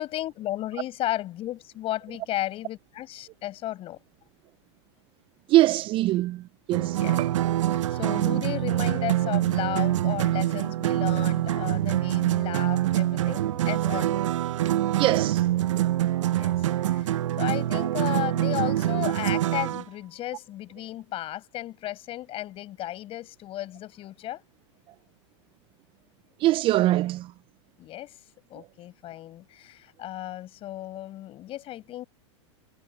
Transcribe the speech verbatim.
You think memories are gifts what we carry with us? Yes or no? Yes, we do. Yes. So, do they remind us of love or lessons we learned, uh, the way we laughed, everything? Yes or no? Yes. Yes. So, I think uh, they also act as bridges between past and present and they guide us towards the future. Yes, you're right. Yes. Okay, fine. Uh, so, um, yes, I think.